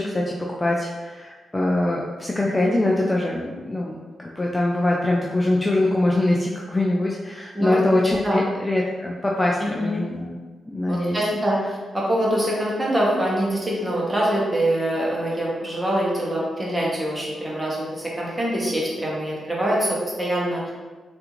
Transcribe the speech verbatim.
кстати, покупать, э, в секонд-хенде, но это тоже, ну, как бы там бывает прям такую жемчужинку можно найти какую-нибудь, но Ну это очень да. ре редко попасть Мгм. прям на Вот, кстати, вещь. да. По поводу секонд-хендов, они действительно вот развитые. Э, я проживала, видела, в Финляндии очень прям развиты секонд-хенды, сеть прям и открываются постоянно.